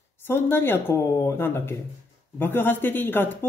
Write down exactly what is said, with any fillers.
そんなにはこう、なんだっけ、爆発的にガッツポ